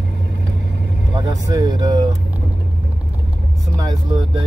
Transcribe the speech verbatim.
Like I said, uh, it's a nice little day.